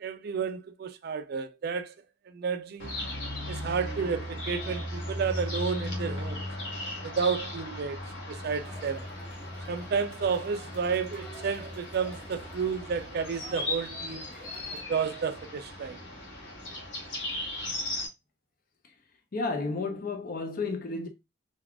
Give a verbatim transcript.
everyone to push harder. That energy is hard to replicate when people are alone in their homes without teammates besides them. Sometimes the office vibe itself becomes the fuel that carries the whole team across the finish line. Yeah, remote work also encourage